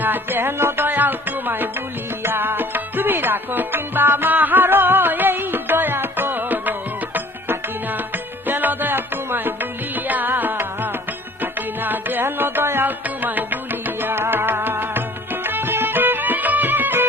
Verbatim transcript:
যেন দয়াল তোমায় ভুলিয়া তুমি রাখো কিংবা মাহারো এই দয়া করো থাকি না যেন দয়াল তোমায় ভুলিয়া থাকি না যেন দয়াল তোমায় ভুলিয়া